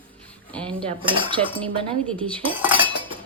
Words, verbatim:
And આપણી ચટણી બનાવી દીધી છે.